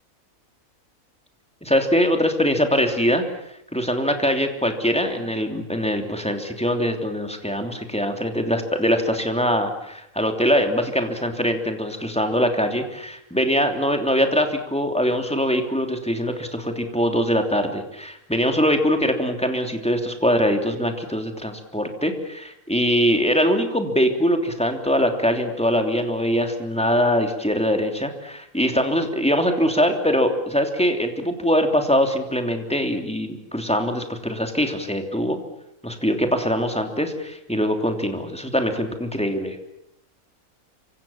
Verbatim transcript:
¿Sabes qué? Otra experiencia parecida, cruzando una calle cualquiera en el, en el, pues, en el sitio donde, donde nos quedamos, que queda enfrente de la, esta- de la estación a- al hotel, eh, básicamente está enfrente, entonces cruzando la calle, venía, no, no había tráfico, había un solo vehículo, te estoy diciendo que esto fue tipo dos de la tarde, venía un solo vehículo que era como un camioncito de estos cuadraditos blanquitos de transporte, y era el único vehículo que estaba en toda la calle, en toda la vía, no veías nada de izquierda a derecha. Y estamos, íbamos a cruzar, pero ¿sabes qué? El tipo pudo haber pasado simplemente y, y cruzábamos después, pero ¿sabes qué hizo? Se detuvo, nos pidió que pasáramos antes y luego continuó. Eso también fue increíble.